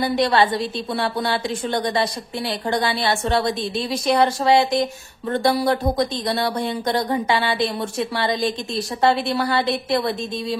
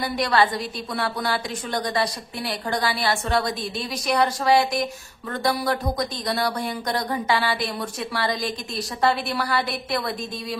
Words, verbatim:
नंदे वाजविती पुन्हा पुन्हा त्रिशूल गदा शक्तीने खडगाने असुरावधी दिविषे हर्षवयाते मृदंग ठोकती गण भयंकर घंटानादे मूर्छित मारले किती शताविधी महादैत्य वधी देवी